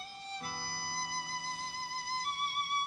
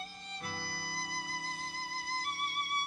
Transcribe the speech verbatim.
(no speech)